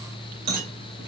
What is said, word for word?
(no speech)